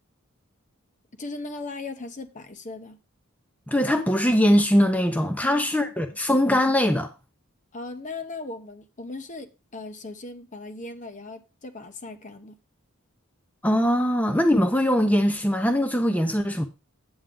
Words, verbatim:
就是那个辣药它是白色的。对，它不是烟熏的那种，它是风干类的。呃，那那我们我们是呃首先把它腌了，然后再把它晒干了。哦，那你们会用烟熏吗？它那个最后颜色是什么？